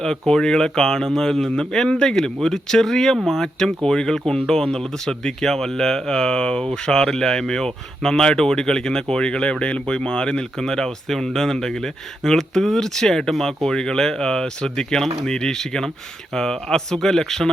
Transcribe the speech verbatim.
കോഴികളെ കാണുന്നതിൽ നിന്നും എന്തെങ്കിലും ഒരു ചെറിയ മാറ്റം കോഴികൾക്കുണ്ടോ എന്നുള്ളത് ശ്രദ്ധിക്കുക. വല്ല ഉഷാറില്ലായ്മയോ നന്നായിട്ട് ഓടിക്കളിക്കുന്ന കോഴികളെ എവിടെയെങ്കിലും പോയി മാറി നിൽക്കുന്ന ഒരവസ്ഥ ഉണ്ടെന്നുണ്ടെങ്കിൽ നിങ്ങൾ തീർച്ചയായിട്ടും ആ കോഴികളെ ശ്രദ്ധിക്കണം, നിരീക്ഷിക്കണം. അസുഖ ലക്ഷണം